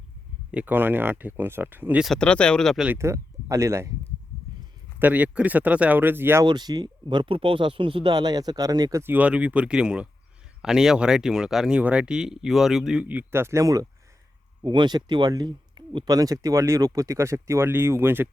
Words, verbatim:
एकावन्न आणि आठ एकोणसाठ म्हणजे सतराचा ॲव्हरेज आपल्याला इथं आलेला आहे. तर एकरी सतराचा ॲव्हरेज यावर्षी भरपूर पाऊस असूनसुद्धा आला. याचं कारण एकच यू आर यू बी प्रक्रियेमुळं आणि या व्हरायटीमुळं. कारण ही व्हरायटी यू आर यू बी युक्त असल्यामुळं उगवणशक्ती वाढली, उत्पादनशक्ती वाढली, रोगप्रतिकारशक्ती वाढली, उगवणशक्ती